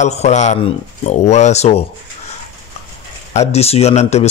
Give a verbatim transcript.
alquran waso hadith yonante bi